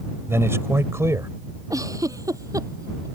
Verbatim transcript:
then it's quite clear.